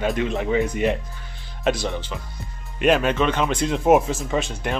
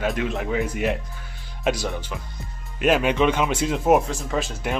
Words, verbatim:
That dude, like, where is he at? I just thought that was fun. But yeah, man, go to comment season four. First impressions down